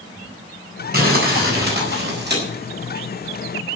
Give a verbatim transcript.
(no speech)